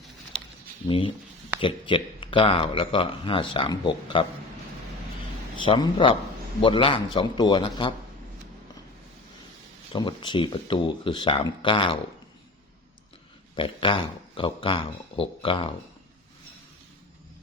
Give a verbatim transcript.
นี้เจ็ดเจ็ดเก้าแล้วก็ห้าสามหกครับสำหรับบนล่างสองตัวนะครับทั้งหมดสี่ประตูคือสามเก้าแปดเก้าเก้าเก้าหกเก้า